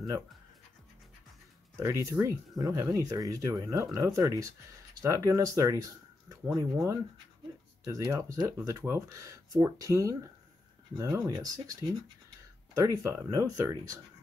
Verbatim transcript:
No. thirty-three. We don't have any thirties, do we? No, no thirties. Stop giving us thirties. twenty-one is the opposite of the twelve. fourteen. No, we got sixteen. thirty-five. No thirties.